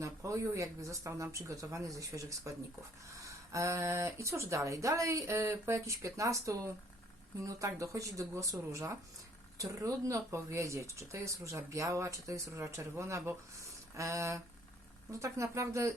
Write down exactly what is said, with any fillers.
napoju jakby został nam przygotowany ze świeżych składników. I cóż dalej? Dalej po jakichś piętnastu minutach dochodzi do głosu róża. Trudno powiedzieć, czy to jest róża biała, czy to jest róża czerwona, bo no tak naprawdę